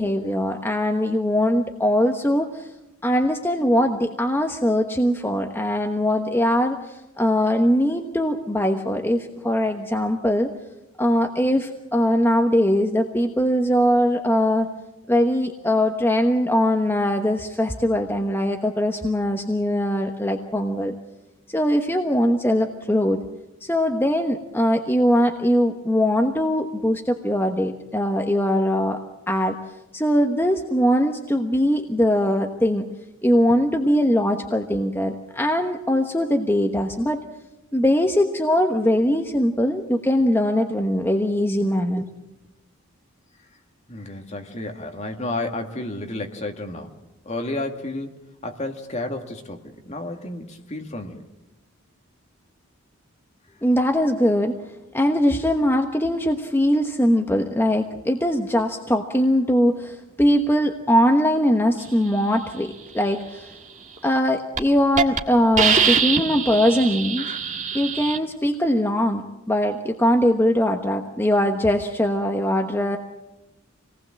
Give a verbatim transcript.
behavior, and you want also understand what they are searching for and what they are uh, need to buy for. If for example, uh, if uh, nowadays the peoples are uh, very uh, trend on uh, this festival time like a Christmas, New Year, like Pongal. So if you want to sell a cloth, so then uh, you want you want to boost up your date, uh, your uh, ad. So this wants to be the thing. You want to be a logical thinker and also the data. But basics are very simple. You can learn it in very easy manner. Okay, it's actually uh, right now I, I feel a little excited now. Earlier I feel I felt scared of this topic. Now I think it's feel friendly. That is good. And the digital marketing should feel simple. Like it is just talking to people online in a smart way. Like uh, you are uh, speaking in a person means you can speak a long, but you can't able to attract your gesture, your dress,